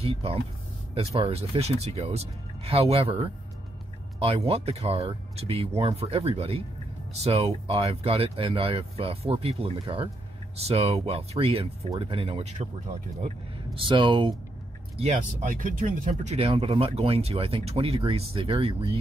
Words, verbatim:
heat pump as far as efficiency goes. However, I want the car to be warm for everybody, so I've got it, and I have uh, four people in the car. So, well, three and four, depending on which trip we're talking about. So, yes, I could turn the temperature down, but I'm not going to. I think twenty degrees is a very reasonable